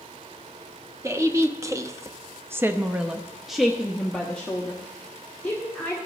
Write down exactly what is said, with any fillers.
Baby teeth, said Marilla, shaking him by the shoulder. Didn't I